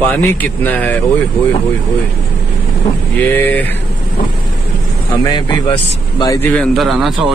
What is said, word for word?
पानी कितना है, ओए होए होए होए। ये हमें भी बस बाय द वे अंदर आना था।